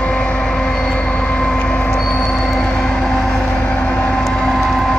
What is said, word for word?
(no speech)